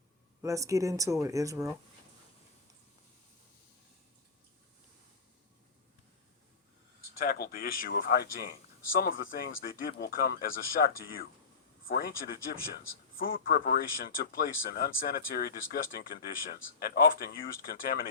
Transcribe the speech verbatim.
Let's get into it, Israel. Tackled the issue of hygiene. Some of the things they did will come as a shock to you. For ancient Egyptians, food preparation took place in unsanitary, disgusting conditions and often used contaminated